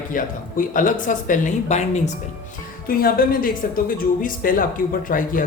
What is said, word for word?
किया था, कोई अलग सा स्पेल नहीं, बाइंडिंग स्पेल। तो यहाँ पे मैं देख सकता हूँ कि जो भी स्पेल आपके ऊपर ट्राई किया